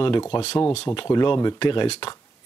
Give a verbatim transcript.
de croissance entre l'homme terrestre